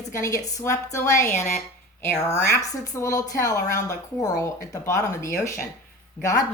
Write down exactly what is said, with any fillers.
it's going to get swept away in it. It wraps its little tail around the coral at the bottom of the ocean. God